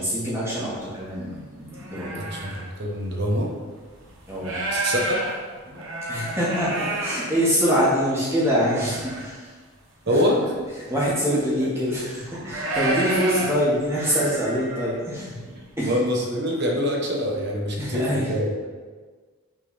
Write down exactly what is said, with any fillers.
بس يمكن اكشن اكتر كمان. اكتر من دراما او تتسقط. ايه السرعه دي؟ مش كده يعني. هو واحد صفر ليه كده. طب دي فرصه، طيب دي احساس عليك. طيب بس اللي بيعملوا اكشن يعني مش كتير.